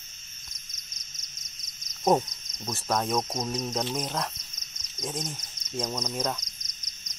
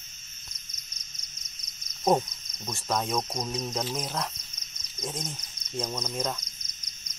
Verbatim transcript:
Oh, bus tayo kuning dan merah. Lihat ini, yang warna merah.